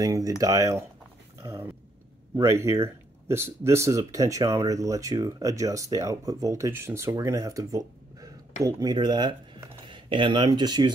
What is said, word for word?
the dial um, right here. This this is a potentiometer that lets you adjust the output voltage, and so we're going to have to volt, voltmeter that. And I'm just using